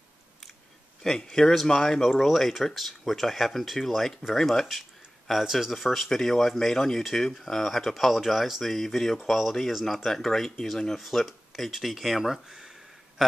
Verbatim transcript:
Okay, here is my Motorola Atrix, which I happen to like very much. Uh, this is the first video I've made on YouTube. Uh, I have to apologize, the video quality is not that great using a flip H D camera.